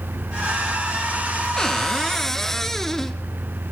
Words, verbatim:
(no speech)